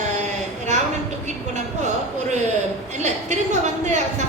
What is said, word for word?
ராவணன் தூக்கிட்டு போனப்போ ஒரு இல்லை திரும்ப வந்து